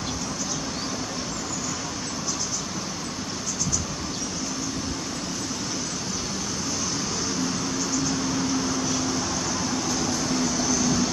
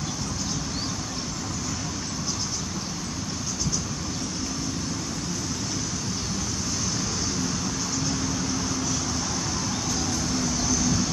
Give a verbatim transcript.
(no speech)